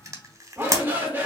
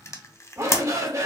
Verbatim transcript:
(no speech)